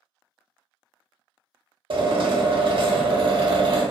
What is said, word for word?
(no speech)